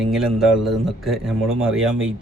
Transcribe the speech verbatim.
എങ്ങനെ എന്താ ഉള്ളതെന്നൊക്കെ നമ്മളും അറിയാൻ വെയിറ്റ്